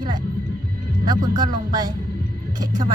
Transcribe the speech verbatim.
นี่แหละแล้วคุณก็ลงไปเข็นเข้าไป